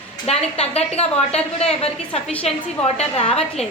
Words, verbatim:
దానికి తగ్గట్టుగా వాటర్ కూడా ఎవరికి సఫిషియన్సీ వాటర్ రావట్లేదు.